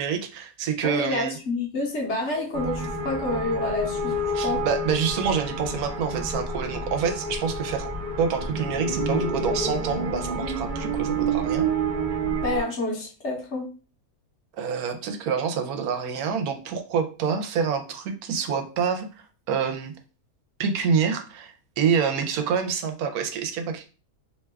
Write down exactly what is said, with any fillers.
numérique, c'est que, Oui, la hem Switch deux, c'est pareil. Comment tu feras quand il y aura la Switch trois? Bah bah, justement, j'allais y penser maintenant, en fait, c'est un problème. Donc en fait, je pense que faire hop, un truc numérique, c'est peur que dans cent ans, bah, ça marchera plus quoi, ça vaudra rien. Bah, l'argent aussi, peut-être, hein. Heu, peut-être que l'argent, ça vaudra rien, donc pourquoi pas faire un truc qui soit pas, hem, pécuniaire et heu, mais qui soit quand même sympa, quoi. Est-ce qu'il y a est-ce qu'il y a pas qu